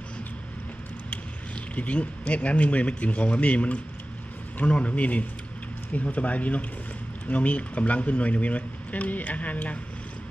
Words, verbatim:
จริงๆเหตุงั้นนี่เมื่อไม่กินของแบบนี้มันเขานอนแบบนี้นี่นี่เขาสบายดีเนาะเรามีกำลังขึ้นหน่อยนึงไหมอันนี้อาหารหลัก